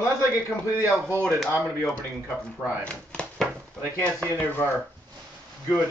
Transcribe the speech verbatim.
Unless I get completely outvoted, I'm going to be opening Cup and Prime. But I can't see any of our good